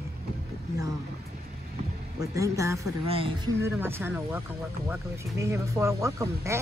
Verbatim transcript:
Y'all. Well, thank God for the rain. If you're new to my channel, welcome, welcome, welcome. If you've been here before, welcome back.